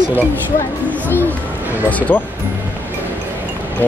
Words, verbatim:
C'est là. Bah c'est toi.